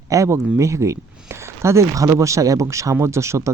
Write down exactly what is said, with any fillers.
এবং মেহরিন তাদের ভালোবাসা এবং সামঞ্জস্যতা